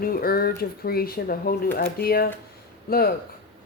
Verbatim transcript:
new urge of creation, a whole new idea. Look,